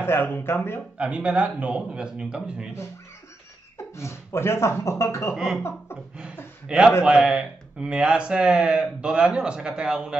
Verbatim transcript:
¿Hace algún cambio? A mí me da... No, no voy a hacer ni un cambio, señorito. Pues yo tampoco. Ya, pues me hace dos años, no sé que tenga alguna